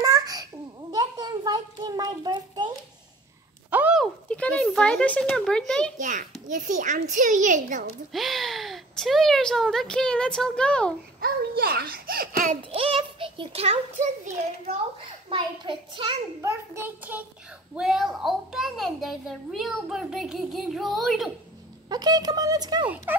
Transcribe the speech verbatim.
Get invited to my birthday. Oh, you're gonna you invite see? us in your birthday? Yeah. You see, I'm two years old. Two years old. Okay, let's all go. Oh yeah. And if you count to zero, my pretend birthday cake will open, and there's a real birthday cake inside. Okay, come on, let's go.